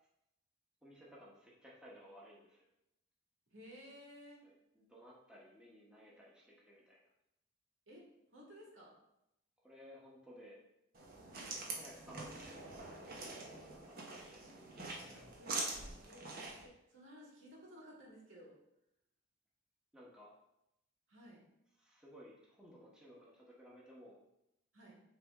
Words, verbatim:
お店とかの接客態度が悪いんですよ。へえ。怒鳴ったり、メニュー投げたりしてくるみたいな。え、本当ですか？これ、本当で、早く頼むみたいな。え、その話聞いたことなかったんですけど。なんか、はい。すごい、本土の中国の人と比べても、はい。